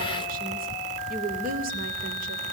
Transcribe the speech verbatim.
actions, you will lose my friendship.